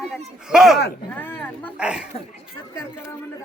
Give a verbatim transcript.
सत्कार करा म्हणलं